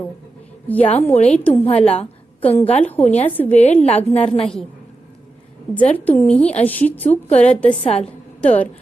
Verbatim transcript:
यामुळे तुम्हाला कंगाल होण्यास वेळ लागणार नाही. जर तुम्हीही अशी चूक करत असाल तर